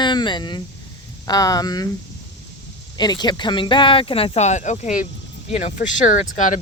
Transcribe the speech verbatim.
him, and um, and he kept coming back, and I thought, okay, you know, for sure it's got to